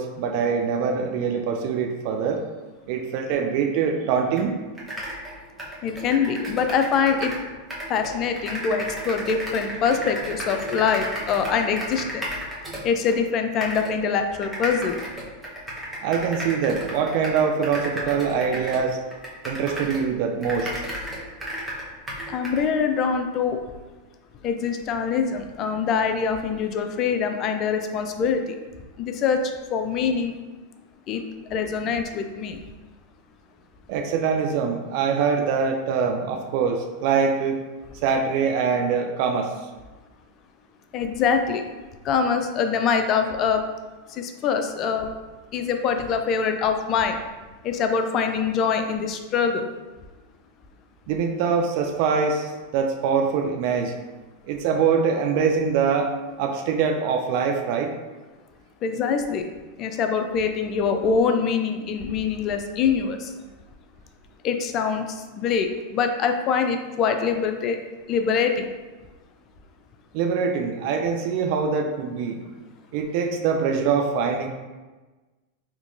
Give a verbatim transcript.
but I never really pursued it further. It felt a bit daunting. It can be, but I find it fascinating to explore different perspectives of life uh, and existence. It's a different kind of intellectual puzzle. I can see that. What kind of philosophical ideas interested you the most? I'm really drawn to existentialism, um, the idea of individual freedom and the responsibility. The search for meaning, it resonates with me. Externalism. I heard that, uh, of course, like Saturday and uh, Kamas. Exactly. Camus, uh, the myth of uh, Sisyphus, uh, is a particular favorite of mine. It's about finding joy in the struggle. The myth of sacrifice, that's powerful image. It's about embracing the obstacle of life, right? Precisely. It's about creating your own meaning in meaningless universe. It sounds bleak, but I find it quite liberata- liberating. Liberating. I can see how that could be. It takes the pressure of finding